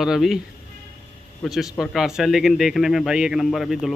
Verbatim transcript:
और अभी कुछ इस प्रकार से, लेकिन देखने में भाई एक नंबर अभी